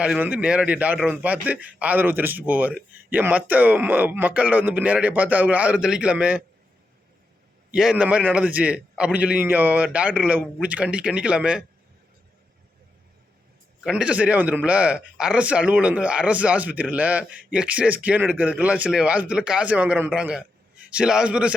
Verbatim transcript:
ஸ்டாலின் வந்து நேரடியாக டாக்டரை வந்து பார்த்து ஆதரவு தெரிவிச்சுட்டு போவார். ஏன் மற்ற ம மக்களில் வந்து இப்போ நேரடியாக பார்த்து அவங்க ஆதரவு தெளிக்கலாமே? ஏன் இந்த மாதிரி நடந்துச்சு அப்படின்னு சொல்லி நீங்கள் டாக்டர்களை பிடிச்சி கண்டி கண்டிக்கலாமே? கண்டிச்சா சரியாக வந்துடும்ல. அரசு அலுவலகங்கள் அரசு ஆஸ்பத்திரியில் எக்ஸ்ரே ஸ்கேன் எடுக்கிறதுக்கெல்லாம் சில ஆஸ்பத்திரியில் காசை வாங்குறோம்ன்றாங்க. சில ஆஸ்பத்திரி